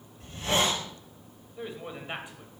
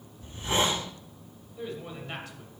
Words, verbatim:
There is more than that to it.